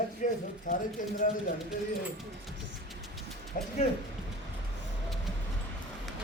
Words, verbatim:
ਸਾਰੇ ਕੇਂਦਰਾਂ ਦੇ ਲੱਗਦੇ ਖੱਚ ਗਏ